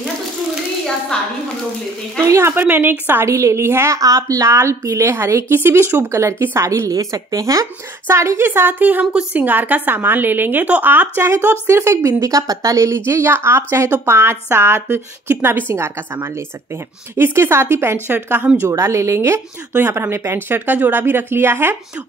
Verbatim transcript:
यह तो चुनरी या साड़ी हम लोग लेते हैं। तो यहाँ पर मैंने एक साड़ी ले ली है। आप लाल, पीले, हरे किसी भी शुभ कलर की साड़ी ले सकते हैं। साड़ी के साथ ही हम कुछ श्रृंगार का सामान ले लेंगे। तो आप चाहे तो आप सिर्फ एक बिंदी का पत्ता ले लीजिए, या आप चाहे तो पांच सात कितना भी श्रृंगार का सामान ले सकते हैं। इसके साथ ही पैंट शर्ट का हम जोड़ा ले लेंगे। तो यहाँ पर हमने पैंट शर्ट का जोड़ा भी रख लिया है।